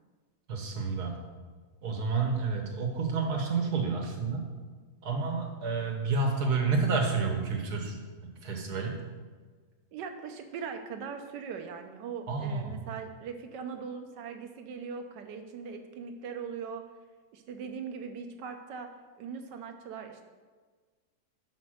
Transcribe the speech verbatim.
Kasım'da. O zaman evet okul tam başlamış oluyor aslında. Ama e, bir hafta böyle ne kadar sürüyor bu kültür festivali? Yaklaşık bir ay kadar sürüyor yani. O e, Aa, mesela Refik Anadolu sergisi geliyor, kale içinde etkinlikler oluyor. İşte dediğim gibi Beach Park'ta ünlü sanatçılar işte